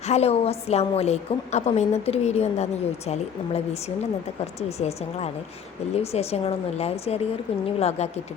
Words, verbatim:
Hello അസ്സലാമു അലൈക്കും. അപ്പം ഇന്നത്തെ ഒരു വീഡിയോ എന്താണെന്ന് ചോദിച്ചാൽ നമ്മളെ വിഷുവിൻ്റെ അന്നത്തെ കുറച്ച് വിശേഷങ്ങളാണ്. വലിയ വിശേഷങ്ങളൊന്നുമില്ല, ഒരു ചെറിയൊരു കുഞ്ഞു വ്ളോഗാക്കിയിട്ടുണ്ട്.